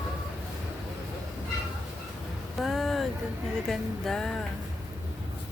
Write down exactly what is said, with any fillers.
Wag, ang ganda.